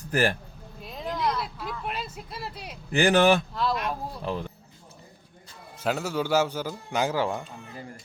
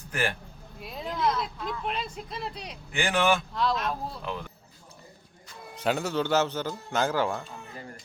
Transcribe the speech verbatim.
ಏನು ಹೌದು ಸಣ್ಣದು ದೊಡ್ಡದಾವ ಸರ್ ಅದು ನಾಗರಾವ